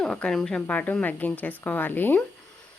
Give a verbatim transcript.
ఒక నిమిషం పాటు మగ్గించేసుకోవాలి.